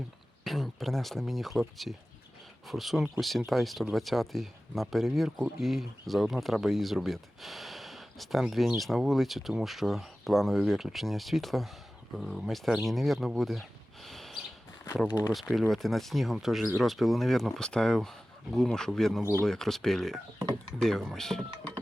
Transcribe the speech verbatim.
Принесли мені хлопці форсунку Сінтай сто двадцять на перевірку і заодно треба її зробити. Стенд виніс на вулицю, тому що планове виключення світла, в майстерні не видно буде. Пробував розпилювати над снігом, теж розпилу не видно, поставив гуму, щоб видно було, як розпилює. Дивимось.